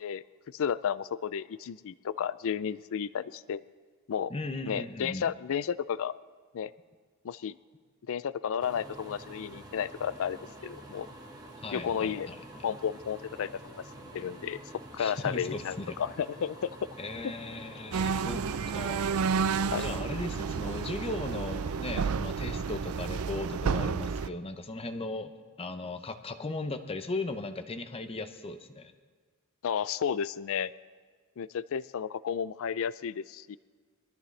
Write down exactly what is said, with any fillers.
で、普通だったらもうそこでいちじとかじゅうにじ過ぎたりして、もうね、電車、電車とかがね、もし電車とか乗らないと友達の家に行ってないとかだったらあれですけども、横の家にポンポンポンって叩いた友達ってるんで、そこから喋りになるとか。えー、そうか。じゃああれですね、その授業のね、あのテストとかレポートとかありますけど、なんかその辺のあのか過去問だったりそういうのもなんか手に入りやすそうですね。ああ、そうですね。めっちゃテストの過去問も入りやすいですし、